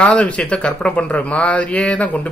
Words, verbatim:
விஷயத்த கற்பனை பண்ற மாதிரியே தான் கொண்டு